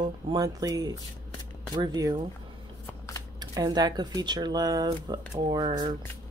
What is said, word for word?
monthly review, and that could feature love or